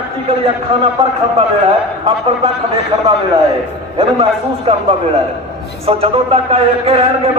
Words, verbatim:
Practically ਅੱਖਾਂ ਨਾਲ ਪਰਖਣ ਦਾ ਵੇਲਾ ਹੈ, ਆਪਣ ਤੱਕ ਦੇਖਣ ਦਾ ਵੇਲਾ ਹੈ, ਇਹਨੂੰ ਮਹਿਸੂਸ ਕਰਨ ਦਾ ਵੇਲਾ ਹੈ। ਸੋ ਜਦੋਂ ਤੱਕ ਇਹ ਅੱਗੇ ਰਹਿਣਗੇ